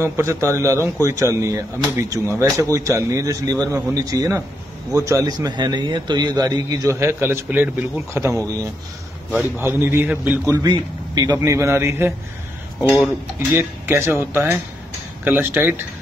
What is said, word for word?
ऊपर से ताली ला रहा हूँ, कोई चाल नहीं है, अब मैं बीचूंगा। वैसे कोई चाल नहीं है, जो इस लीवर में होनी चाहिए ना वो चालीस में है नहीं है। तो ये गाड़ी की जो है क्लच प्लेट बिल्कुल खत्म हो गई है, गाड़ी भाग नहीं रही है, बिल्कुल भी पिकअप नहीं बना रही है। और ये कैसे होता है क्लच टाइट,